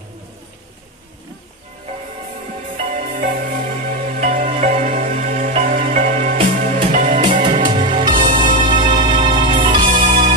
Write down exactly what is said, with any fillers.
(no speech)